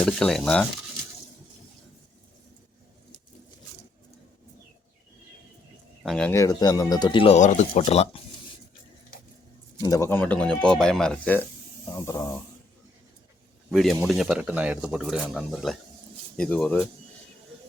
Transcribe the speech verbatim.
எடுக்கலைன்னா அங்கங்கே எடுத்து அந்தந்த தொட்டியில் ஓரத்துக்கு போட்டுடலாம். இந்த பக்கம் மட்டும் கொஞ்சம் போக பயமாக இருக்குது. அப்புறம் வீடியோ முடிஞ்ச பிறகு நான் எடுத்து போட்டுக்கிடுவேன் நண்பர்களே. இது ஒரு